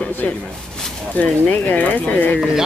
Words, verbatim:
Es el nega ese del...